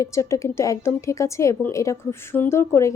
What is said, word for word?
টেক্সচারটা কিন্তু একদম ঠিক আছে এবং এটা খুব সুন্দর করে